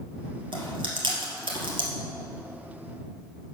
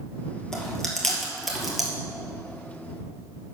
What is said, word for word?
(no speech)